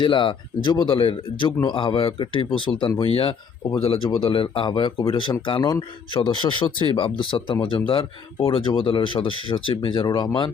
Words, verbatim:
জেলা যুবদলের যুগ্ম আহ্বায়ক টিপু সুলতান ভূঁইয়া, উপজেলা যুবদলের আহ্বায়ক কবির হোসেন কানন, সদস্য সচিব আব্দুস সাত্তার মজুমদার, পৌর যুবদলের সদস্য সচিব মিজানুর রহমান।